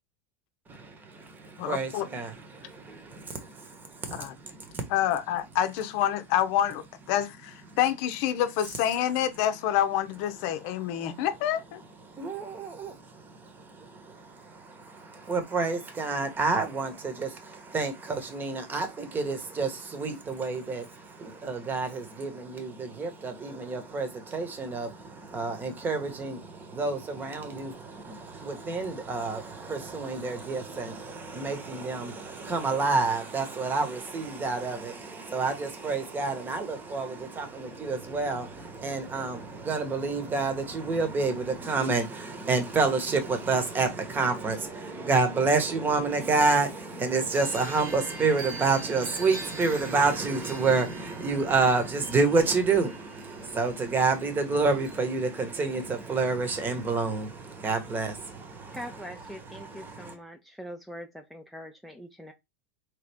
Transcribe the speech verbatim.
Right, yeah. Uh, uh, I, I just wanted, I want, that's, thank you, Sheila, for saying it. That's what I wanted to say. Amen. Well, praise God. I want to just thank Coach Nina. I think it is just sweet the way that uh, God has given you the gift of even your presentation of uh, encouraging those around you within uh, pursuing their gifts and making them come alive. That's what I received out of it. So I just praise God, and I look forward to talking with you as well. And I'm um, going to believe, God, that you will be able to come and, and fellowship with us at the conference. God bless you, woman of God. And it's just a humble spirit about you, a sweet spirit about you, to where you uh, just do what you do. So to God be the glory for you to continue to flourish and bloom. God bless. God bless you. Thank you so much for those words of encouragement each and every